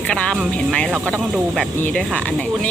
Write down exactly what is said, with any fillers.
กรัมเห็นไหมเราก็ต้องดูแบบนี้ด้วยค่ะอันไหน